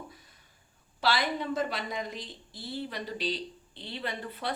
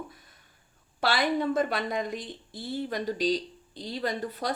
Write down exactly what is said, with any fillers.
point number ಒನ್ನಲ್ಲಿ ಈ ಒಂದು ಡೇ ಈ ಒಂದು ಫಸ್ಟ್